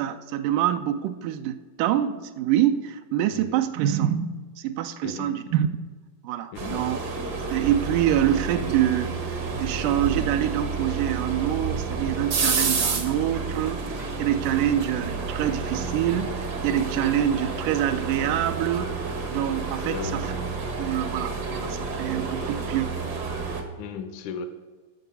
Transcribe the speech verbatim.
ça demande beaucoup plus de temps, oui, mais c'est pas stressant. C'est pas stressant du tout. Voilà. Donc, et puis euh, le fait de, de changer, d'aller d'un projet à un autre, c'est-à-dire d'un challenge à un autre, il y a des challenges très difficiles, il y a des challenges très agréables. Donc en fait, ça fait, euh, voilà, ça fait beaucoup de bien. Mmh, c'est vrai.